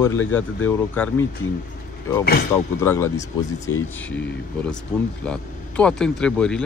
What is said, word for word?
Ori legate de Eurocar Meeting, eu vă stau cu drag la dispoziție aici și vă răspund la toate întrebările.